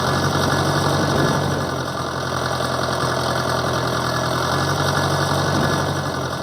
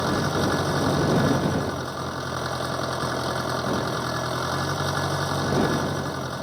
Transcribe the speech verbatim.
(no speech)